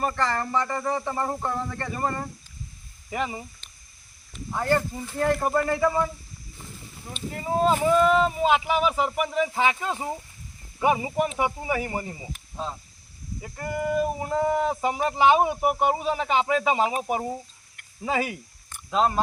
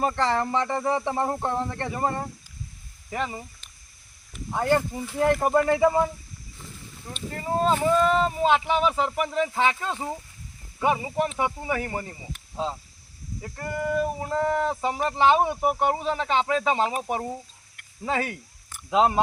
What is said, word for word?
કાયમ માટે તો તમારે શું કરવાનું કહેજો મને શેનું આ યાર સુનતી આવી ખબર નહીં તમને સુરતીનું અમે હું આટલા વાર સરપંચ રહીને થાક્યો છું ઘરનું કામ થતું નહીં મનીમાં હા એક હું સમ્રાટ લાવું તો કરવું છે ને કે આપણે ધમાલમાં પડવું નહીં ધમાલ